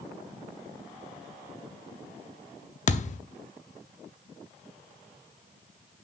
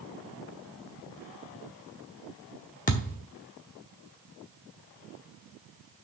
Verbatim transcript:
(no speech)